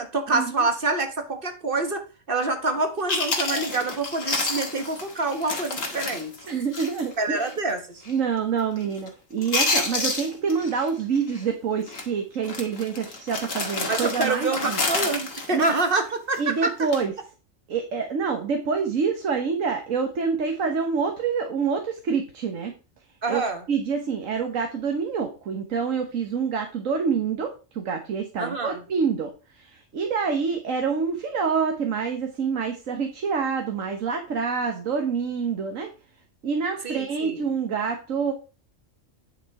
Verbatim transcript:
tocasse, falasse Alexa, qualquer coisa, ela já tava com as antenas ligadas pra poder se meter e fofocar alguma coisa diferente. Ela era dessas. Não, não, menina. E assim, mas eu tenho que te mandar os vídeos depois que, que a inteligência artificial tá fazendo. Mas eu quero ver o que E depois, e, não, depois disso ainda, eu tentei fazer um outro, um outro script, né? Uhum. Eu pedi assim, era o gato dorminhoco. Então eu fiz um gato dormindo, que o gato ia estar uhum. dormindo. E daí era um filhote, mais assim, mais retirado, mais lá atrás, dormindo, né? E na sim, frente sim. um gato